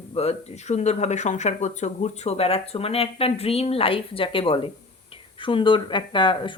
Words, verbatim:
সুন্দরভাবে সংসার করছো, ঘুরছো, বেড়াচ্ছো, মানে একটা ড্রিম লাইফ যাকে বলে, সুন্দর একটা